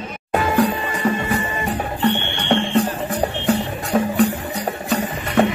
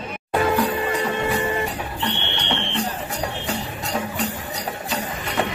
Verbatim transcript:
(no speech)